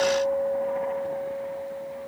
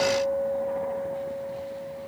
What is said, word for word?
(no speech)